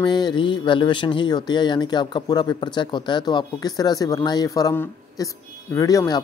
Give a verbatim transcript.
में री वैल्यूएशन ही होती है, यानी कि आपका पूरा पेपर चेक होता है। तो आपको किस तरह से भरना है ये फॉर्म इस वीडियो में आप